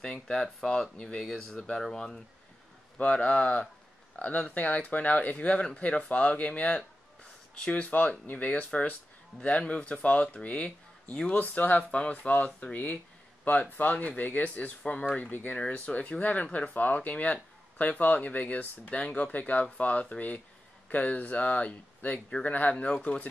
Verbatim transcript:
think that Fallout New Vegas is a better one. But uh, another thing I'd like to point out, if you haven't played a Fallout game yet, choose Fallout New Vegas first, then move to Fallout three. You will still have fun with Fallout three, but Fallout New Vegas is for more beginners. So if you haven't played a Fallout game yet, play Fallout New Vegas, then go pick up Fallout three, because uh, like you're gonna have no clue what to do.